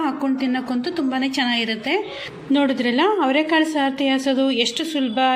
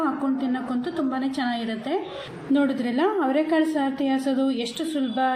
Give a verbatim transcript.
ಹಾಕೊಂಡು ತಿನ್ನೋಕ್ಕಂತೂ ತುಂಬಾ ಚೆನ್ನಾಗಿರುತ್ತೆ. ನೋಡಿದ್ರಲ್ಲ, ಅವರೆಕಾಳು ಸಾರು ತಯಾರಿಸೋದು ಎಷ್ಟು ಸುಲಭ,